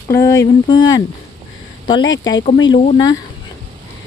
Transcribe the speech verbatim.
เลยเพื่อนๆตอนแรกใจก็ไม่รู้นะ